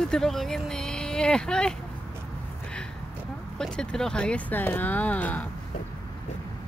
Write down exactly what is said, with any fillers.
들어가겠네. 하이. 꽃에 들어가겠어요.